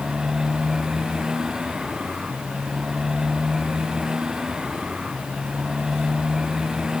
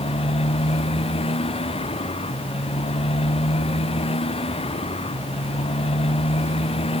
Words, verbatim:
(no speech)